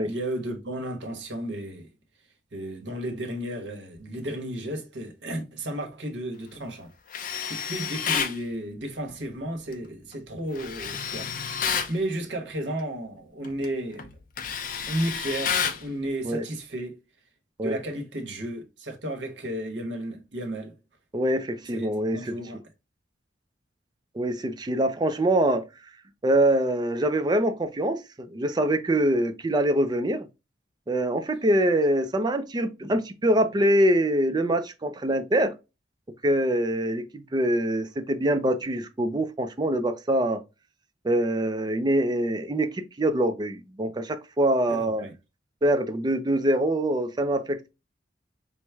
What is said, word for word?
Il y a eu de bonnes intentions, mais euh, dans les dernières, euh, les derniers gestes, ça marquait de, de tranchant. Et puis, défi- défensivement, c'est c'est trop euh, faible. Mais jusqu'à présent, on est, on est fier, on est Ouais, satisfait de la ouais, qualité de jeu, surtout avec euh, Yamal. Yamal. ouais, C'est effectivement, oui, un ce joueur. petit. Oui, ce petit. Là, franchement, euh, j'avais vraiment confiance. Je savais que qu'il allait revenir. Euh, en fait, euh, ça m'a un petit, un petit peu rappelé le match contre l'Inter. Donc, euh, l'équipe euh, s'était bien battue jusqu'au bout. Franchement, le Barça, euh, une, une équipe qui a de l'orgueil. Donc, à chaque C'est fois, vrai. perdre de deux zéro, ça m'affecte